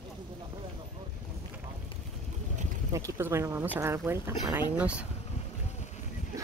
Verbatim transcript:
Aquí pues bueno, vamos a dar vuelta para irnos